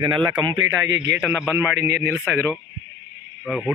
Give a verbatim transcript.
ಇದನ್ನೆಲ್ಲ ಕಂಪ್ಲೀಟಾಗಿ ಗೇಟನ್ನು ಬಂದ್ ಮಾಡಿ ನೀರು ನಿಲ್ಲಿಸ್ತಾ ಇದ್ರು.